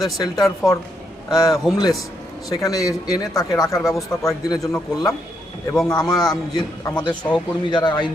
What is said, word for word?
shelter for homeless সেখানে এনে তাকে রাখার ব্যবস্থা কয়েকদিনের জন্য করলাম এবং আমার যে আমাদের সহকর্মী যারা আইন